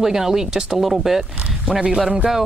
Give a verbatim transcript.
going to leak just a little bit whenever you let them go.